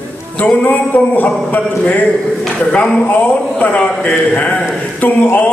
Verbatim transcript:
दोनों को मोहब्बत में गम और तरह के हैं, तुम और